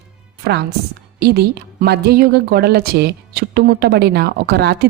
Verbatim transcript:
France ఇది మధ్యయుగ గోడలచే చుట్టుముట్టబడిన ఒక రాతి